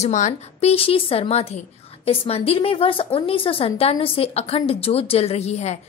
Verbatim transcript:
यजमान P C Sharma थे। इस मंदिर में वर्ष उन्नीस सौ संतानवे से अखंड ज्योत जल रही है।